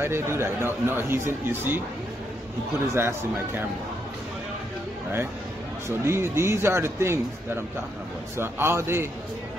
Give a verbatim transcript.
I didn't do that. No, no, he's in, you see, he put his ass in my camera, right? So these, these are the things that I'm talking about. So all day,